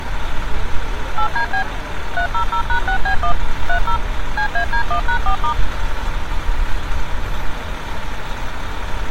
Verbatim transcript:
(no speech)